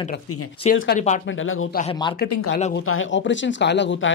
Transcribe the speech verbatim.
रखती हैं। सेल्स का डिपार्टमेंट अलग होता है, मार्केटिंग का अलग होता है, ऑपरेशंस का अलग होता है।